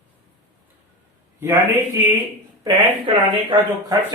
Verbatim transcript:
यानी कि पेंट कराने का जो खर्च